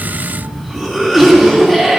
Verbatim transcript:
(no speech)